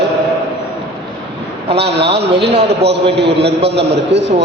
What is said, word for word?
ஆனால் நான் வெளிநாடு போக வேண்டிய ஒரு நிர்பந்தம் இருக்குது. ஸோ